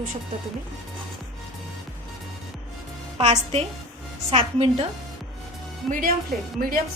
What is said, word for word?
घेऊ शकता तुम्ही. पाच ते सात मिनटं मीडियम फ्लेम मीडियम